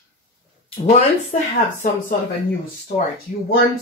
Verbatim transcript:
once they have some sort of a new start, you want